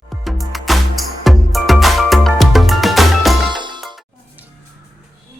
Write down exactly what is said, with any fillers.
(no speech)